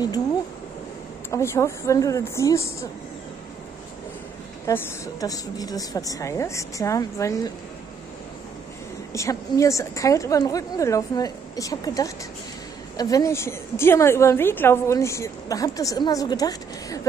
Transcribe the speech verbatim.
wie du. Aber ich hoffe, wenn du das siehst, dass, dass du dir das verzeihst, ja, weil ich habe mir ist kalt über den Rücken gelaufen, weil ich habe gedacht, wenn ich dir mal über den Weg laufe und ich habe das immer so gedacht,